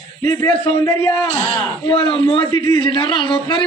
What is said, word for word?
నీ పేరు సౌందర్య వాళ్ళ మోతి నర్రాలు వస్తున్నారు